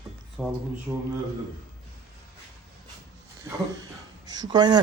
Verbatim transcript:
Sağlıklı bir şey olmayabilir. Şu kaynar